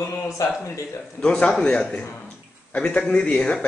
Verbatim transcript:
दोनों साथ में ले जाते हैं। दोनों साथ में ले जाते हैं। अभी तक नहीं दिए हैं ना।